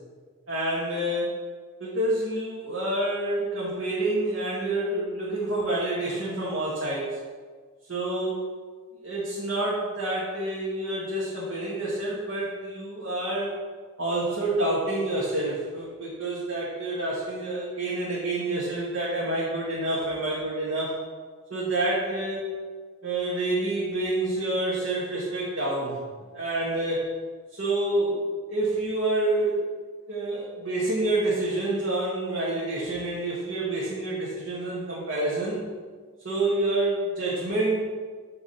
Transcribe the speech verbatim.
and uh, because you are comparing and you're looking for validation from all sides, so it's not that uh, you're just comparing yourself, but you are also doubting yourself, uh, because that you're asking again and again yourself that am I good enough, am I good enough, so that uh, uh, really brings your self-respect down. And uh, so if you are uh, basing your decisions on validation, and if you're basing your decisions on comparison, so your judgment